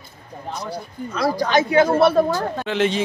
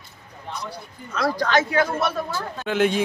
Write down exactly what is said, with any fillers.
আমি চাই কি এখন বলতে পারবো না।